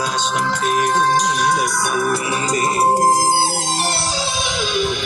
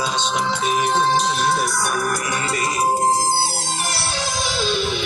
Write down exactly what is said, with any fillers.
ആകാശം തേടും നീലക്കുയിലേ